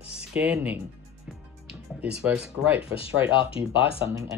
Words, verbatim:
scanning. This works great for straight after you buy something and